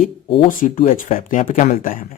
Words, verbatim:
O C to H five. तो यहाँ पे क्या मिलता है हमें